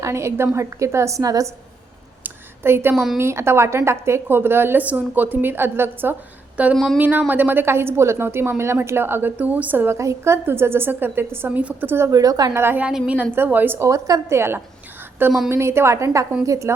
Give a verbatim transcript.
आणि एकदम हटके तर असणारच. तर इथे मम्मी आता वाटण टाकते, खोबरं, लसूण, कोथिंबीर, अद्रकचं. तर मम्मी ना मध्ये मध्ये काहीच बोलत नव्हती. मम्मीला म्हटलं अगं तू सर्व काही कर, तुझं जसं करते तसं, मी फक्त तुझा व्हिडिओ काढणार आहे आणि मी नंतर व्हॉईस ओव्हर करते याला. तर मम्मीने इथे वाटण टाकून घेतलं